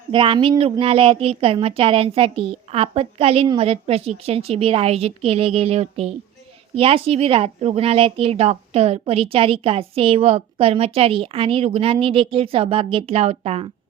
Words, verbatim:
ग्रामीण रुग्णालयातील कर्मचाऱ्यांसाठी आपत्कालीन मदत प्रशिक्षण शिबिर आयोजित केले गेले होते। या शिबिरात रुग्णालयातील डॉक्टर, परिचारिका, सेवक, कर्मचारी आणि रुग्णांनी देखील सहभाग घेतला होता।